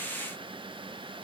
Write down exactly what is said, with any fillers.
(no speech)